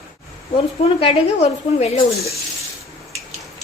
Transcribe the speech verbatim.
ஒரு ஸ்பூன் கடுகு, ஒரு ஸ்பூன் வெள்ளை உளுந்து.